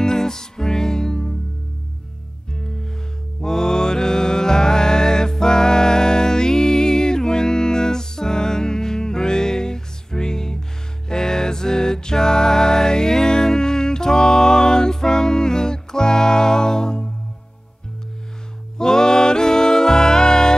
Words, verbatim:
the spring. What a life I lead when the sun breaks free, as a giant torn from the cloud. What a